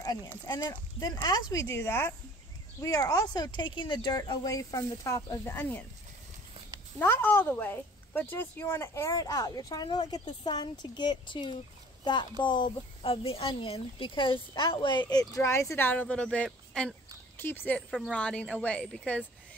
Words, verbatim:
onions. And then, then as we do that, we are also taking the dirt away from the top of the onion. Not all the way, but just you want to air it out. You're trying to get the sun to get to that bulb of the onion, because that way it dries it out a little bit and keeps it from rotting away. Because